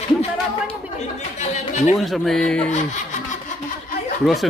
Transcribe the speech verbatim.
Doon sa may grocery